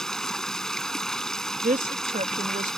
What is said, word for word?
This exception was